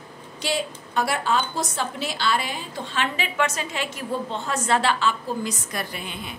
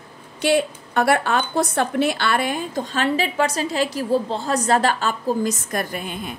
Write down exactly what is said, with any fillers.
कि अगर आपको सपने आ रहे हैं तो हंड्रेड परसेंट है कि वो बहुत ज़्यादा आपको मिस कर रहे हैं।